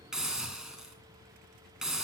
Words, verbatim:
(no speech)